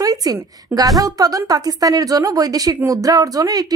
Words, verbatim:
আশ্রয় চীন। গাধা উৎপাদন পাকিস্তানের জন্য বৈদেশিক মুদ্রা অর্জনের একটি